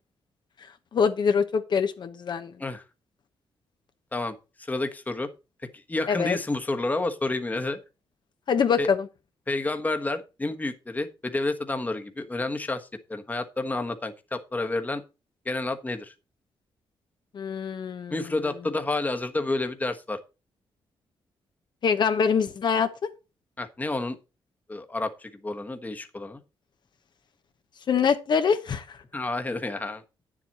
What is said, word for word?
Olabilir, o çok yarışma Eh. düzenleniyor. Tamam, sıradaki soru. Pek yakın Evet. değilsin bu sorulara ama sorayım yine de. Hadi Pe bakalım. peygamberler, din büyükleri ve devlet adamları gibi önemli şahsiyetlerin hayatlarını anlatan kitaplara verilen genel ad nedir? Müfredatta Hımm. da hâlihazırda böyle bir ders var. Peygamberimizin hayatı? Heh, ne onun, ııı, Arapça gibi olanı, değişik olanı? Sünnetleri? Hayır ya.